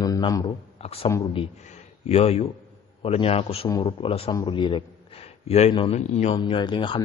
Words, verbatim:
namru ak samru di yooyu wala ñu naan ko sumurut wala samru di rek yooyu noonu ñoom ñooy li nga xam